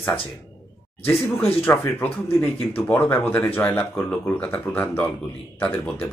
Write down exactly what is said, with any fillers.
আছে। জেসি মুখার্জি ট্রফির প্রথম দিনেই কিন্তু বড় ব্যবধানে জয়লাভ করল কলকাতার প্রধান দলগুলি। তাদের মধ্যে